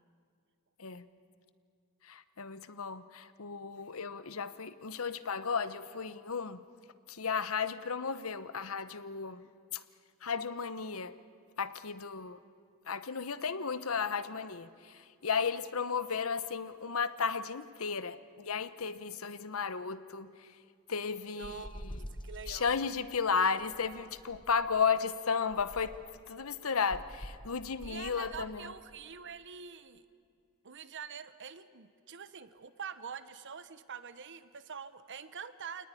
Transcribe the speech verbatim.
É, é muito bom. O, eu já fui em show de pagode, eu fui em um que a rádio promoveu, a rádio, Rádio Mania, aqui do... Aqui no Rio tem muito a Rádio Mania. E aí eles promoveram, assim, uma tarde inteira. E aí teve Sorriso Maroto, teve Xande de Pilares, teve, tipo, pagode, samba, foi tudo misturado. Ludmilla também. Porque o Rio, ele... O Rio de Janeiro, ele... Tipo assim, o pagode, o show assim, de pagode aí, o pessoal é encantado.